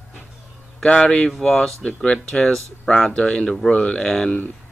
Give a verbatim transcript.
Gary was the greatest brother in the world, and